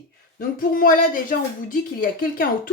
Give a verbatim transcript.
Donc pour moi là déjà on vous dit qu'il y a quelqu'un autour